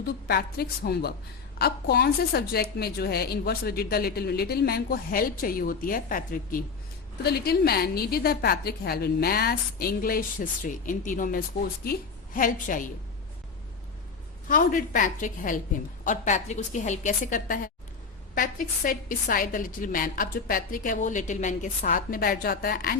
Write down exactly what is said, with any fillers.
To पैट्रिक्स homework. अब कौन से सब्जेक्ट में जो है inverse did the little little man को हेल्प चाहिए होती है पैट्रिक की, तो the little man needed the Patrick help in maths, English, history, इन तीनों में इसको उसकी हेल्प चाहिए। How did Patrick help him, और पैट्रिक उसकी हेल्प कैसे करता है। Patrick set beside the little man, अब जो पैट्रिक है वो लिटिल मैन के साथ में बैठ जाता है एंड